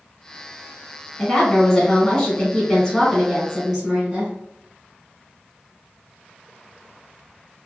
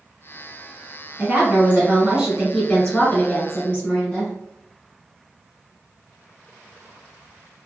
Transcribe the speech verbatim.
If Abner was at home, I should think he'd been swapping again, said Miss Miranda.